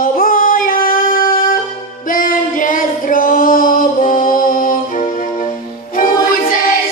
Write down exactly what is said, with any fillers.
moja będzie zdrowa.